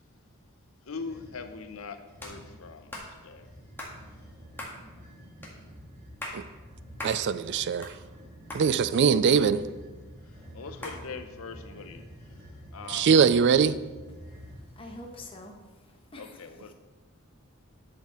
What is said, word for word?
Who have we not heard from today? I still need to share. I think it's just me and David. Well, let's go to David first. And what do you, um, Sheila, you ready?